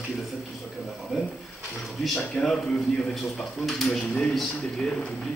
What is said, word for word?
Et le fait qu'il soit caméraman, aujourd'hui chacun peut venir avec son smartphone, vous imaginez ici derrière le public.